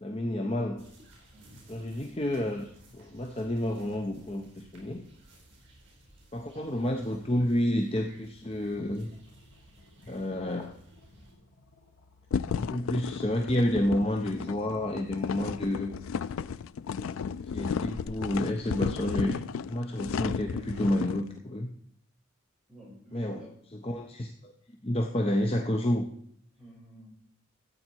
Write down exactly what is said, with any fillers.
Lamine Yamal. Donc je dis que euh, le match aller m'a vraiment beaucoup impressionné. Par contre, le match retour, lui, il était plus. Euh, euh, plus c'est vrai qu'il y a eu des moments de joie et des moments de. Pour le F C Barcelone, le match retour était plutôt malheureux pour eux. Mais bon, ce qu'on dit, ils ne doivent pas gagner chaque jour.